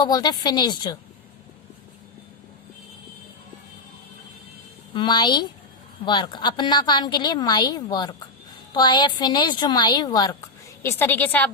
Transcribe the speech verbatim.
बोलते हैं finished. My work, अपना काम के लिए माई वर्क, तो I have finished my work. इस तरीके से आप